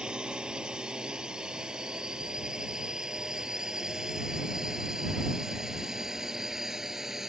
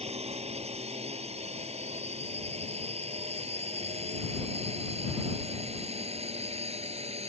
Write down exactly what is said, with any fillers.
(no speech)